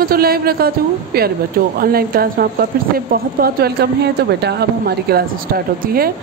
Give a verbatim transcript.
रहमतुल्लाहि व बरकातुहू। प्यारे बच्चों, ऑनलाइन क्लास में आपका फिर से बहुत बहुत वेलकम है। तो बेटा अब हमारी क्लास स्टार्ट होती है।